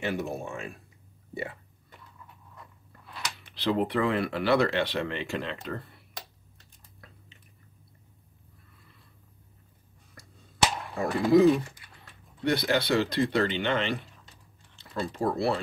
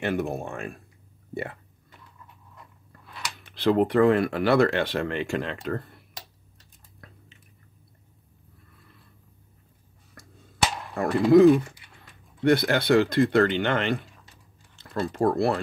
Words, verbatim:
end of the line. Yeah. So we'll throw in another S M A connector. I'll remove this S O two thirty-nine from port one.